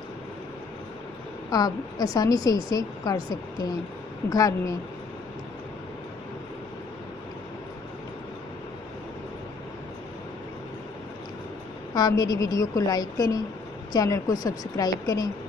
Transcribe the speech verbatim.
आप आसानी से इसे कर सकते हैं घर में। आप मेरी वीडियो को लाइक करें, चैनल को सब्सक्राइब करें।